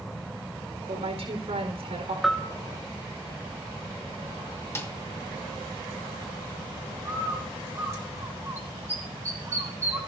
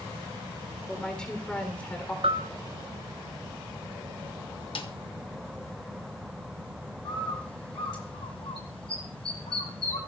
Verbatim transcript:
But my two friends had offered.